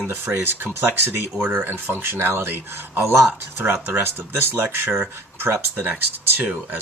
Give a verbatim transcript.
the phrase complexity, order, and functionality a lot throughout the rest of this lecture, perhaps the next two as